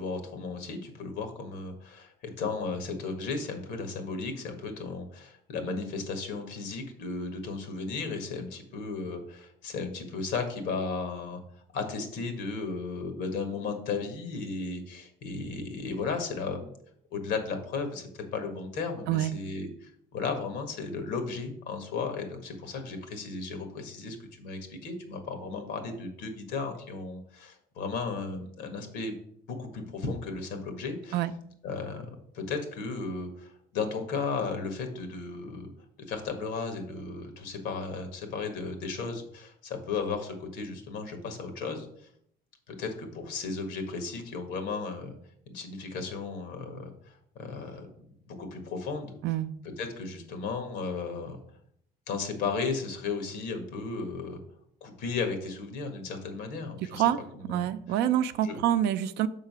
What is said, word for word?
Voir autrement aussi, tu peux le voir comme, heu, étant, heu, cet objet, c'est un peu la symbolique, c'est un peu ton la manifestation physique de de ton souvenir et c'est un petit peu, heu, c'est un petit peu ça qui va attester de, heu, bah, d'un moment de ta vie et et et voilà, c'est la au-delà de la preuve, c'est peut-être pas le bon terme, mais Ouais. c'est voilà, vraiment, c'est le l'objet en soi et donc c'est pour ça que j'ai précisé j'ai reprécisé ce que tu m'as expliqué. Tu m'as pas vraiment parlé de deux guitares qui ont vraiment un un aspect beaucoup plus profond que le simple objet. Ouais. Heu, peut-être que, heu, dans ton cas, le fait de de de faire table rase et de te sépara te séparer de des choses, ça peut avoir ce côté justement: «Je passe à autre chose». Peut-être que pour ces objets précis qui ont vraiment, heu, une signification, heu heu, beaucoup plus profonde, Mmh. peut-être que justement, heu, t'en séparer, ce serait aussi un peu, heu, couper avec tes souvenirs d'une certaine manière. Tu Je sais crois? pas comment Ouais. Ouais, non, je je comprends, mais justem